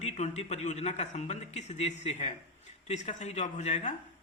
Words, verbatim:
T twenty परियोजना का संबंध किस देश से है? तो इसका सही जवाब हो जाएगा